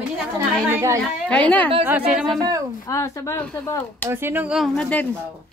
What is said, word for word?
Kain na. Oh, sino mami? Oh, sabaw, sabaw. Oh, sinong oh, Madel?